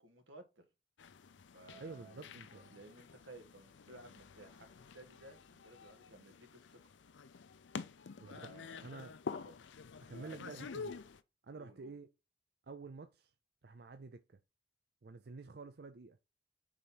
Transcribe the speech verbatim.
تكون متوتر. ايوه بالظبط. انت لان انت خايف تقول انا مرتاح حاجه مسدده لما اديك الثقه. انا اكمل لك. انا رحت ايه اول ماتش راح مقعدني دكه وما نزلنيش خالص ولا دقيقه.